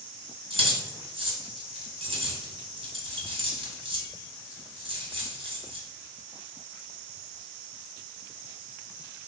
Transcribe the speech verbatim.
(no speech)